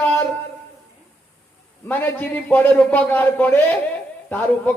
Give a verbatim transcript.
মানে যিনি পরের উপকার করে তার উপকার